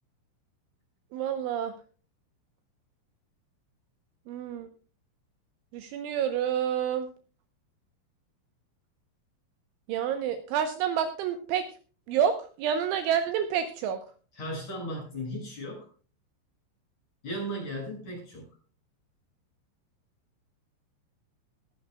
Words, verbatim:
Valla. Hmm. Düşünüyorum. Yani karşıdan baktım pek yok. Yanına geldim pek çok. Karşıdan baktın hiç yok. Yanına geldin pek çok.